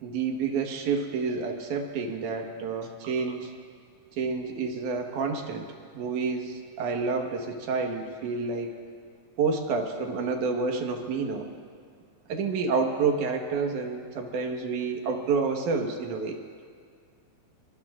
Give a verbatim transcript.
The biggest shift is accepting that uh, change change is a constant. Movies I loved as a child feel like postcards from another version of me now. I think we outgrow characters and sometimes we outgrow ourselves in a way.